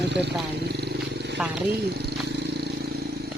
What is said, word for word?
ke Bali, Pari.